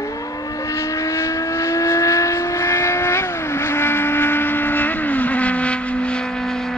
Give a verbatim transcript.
(no speech)